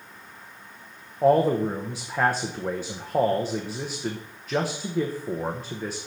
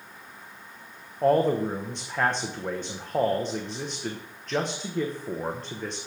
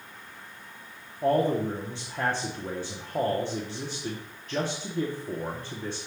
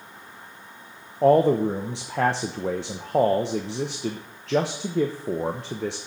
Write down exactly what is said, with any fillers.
All the rooms, passageways, and halls existed just to give form to this